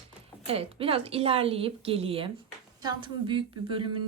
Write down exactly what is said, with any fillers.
Evet, biraz ilerleyip geleyim. Çantamın büyük bir bölümünü